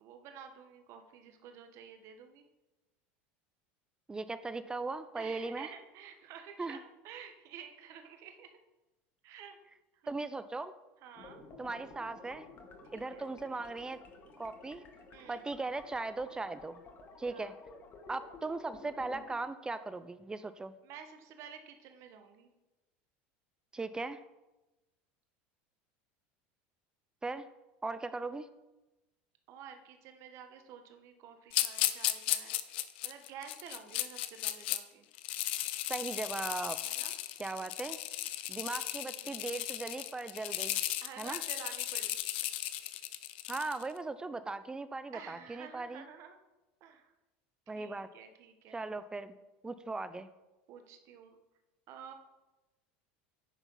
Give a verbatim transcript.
वो बना दूंगी, कॉफी जिसको जो चाहिए दे दूंगी। ये क्या तरीका हुआ पहेली में? और क्या, यही करूंगी। तुम ये सोचो, हाँ। तुम्हारी सास है, इधर ठीक तुमसे है। मांग रही है कॉफी, हम्म। पति कह रहे चाय दो चाय दो, ठीक है। हाँ। अब तुम सबसे पहला काम क्या करोगी ये सोचो। मैं सबसे पहले किचन में जाऊंगी। ठीक है, फिर और क्या करोगी? और किचन में जाके सोचूंगी कॉफी खाए चाय खाए, मतलब गैस चलाऊंगी मैं सबसे पहले जाके। सही जवाब। है ना। क्या बात है, दिमाग की बत्ती देर से जली पर जल गई, हर है बार ना? चलानी पड़ी। हाँ वही मैं सोचू, बता क्यों नहीं पा रही, बता क्यों नहीं पा रही। वही बात। ठीक है ठीक है। चलो फिर पूछो आगे। पूछती हूँ।